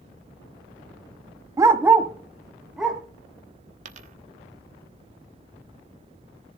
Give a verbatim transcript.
(no speech)